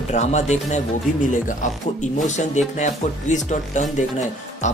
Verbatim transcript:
drama देखना है वो भी मिलेगा, आपको इमोशन देखना है, आपको ट्विस्ट और टर्न देखना है,